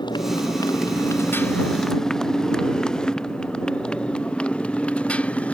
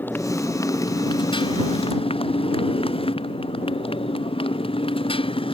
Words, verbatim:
(no speech)